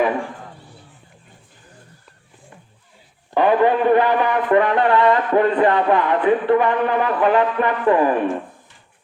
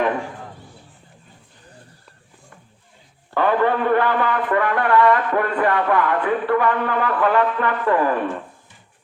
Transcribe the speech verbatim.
বন্ধুরা আমার কোরআনের আয়াত পড়েছে আপা সিদ্ধবান নামা খলাক না কম